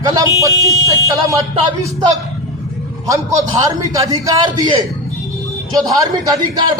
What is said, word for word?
कलम पच्चीस से कलम अट्ठाईस तक हमको धार्मिक अधिकार दिए, जो धार्मिक अधिकार